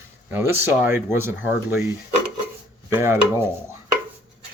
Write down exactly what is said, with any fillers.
Now this side wasn't hardly bad at all.